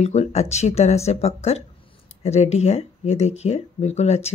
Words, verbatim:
बिल्कुल अच्छी तरह से पककर रेडी है। ये देखिए बिल्कुल अच्छी